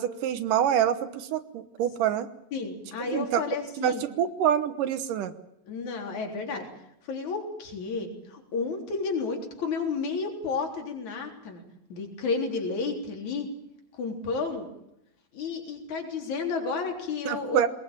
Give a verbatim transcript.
que fez mal a ela foi por sua culpa, né? Sim. Tipo, aí eu tá, falei assim... Estivesse te culpando por isso, né? Não, é verdade. Falei, o quê? Ontem de noite tu comeu meio pote de nata, de creme de leite ali, com pão, e, e tá dizendo agora que... Eu...